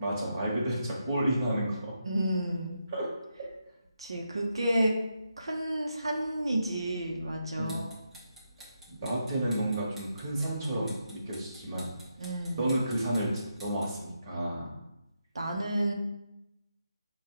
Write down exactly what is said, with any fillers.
맞아. 말 그대로 진짜 올인하는 거. 음, 그치. 그게 큰 산이지. 맞아. 음. 나한테는 뭔가 좀 큰 산처럼 느껴지지만 음, 너는 그 산을 넘어왔으니까. 나는